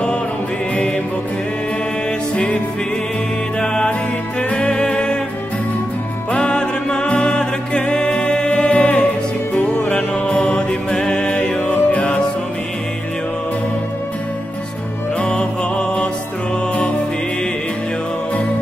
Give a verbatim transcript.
Sono un bimbo che si fida di te, padre e madre che si curano di me, io che assomiglio, sono vostro